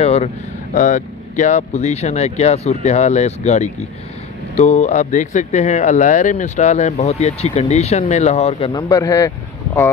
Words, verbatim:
और आ, क्या पोजीशन है, क्या सूरत हाल है इस गाड़ी की। तो आप देख सकते हैं अलायरम इंस्टॉल है, बहुत ही अच्छी कंडीशन में, लाहौर का नंबर है। और